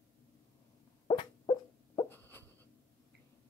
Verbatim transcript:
(no speech)